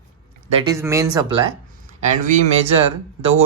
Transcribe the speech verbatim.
that is main supply, and we measure the